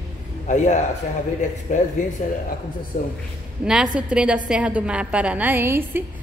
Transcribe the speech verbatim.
Aí a Serra Verde Express vence a concessão. Nasce o trem da Serra do Mar Paranaense,